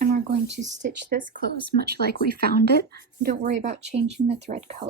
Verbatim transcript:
And we're going to stitch this closed much like we found it. Don't worry about changing the thread color.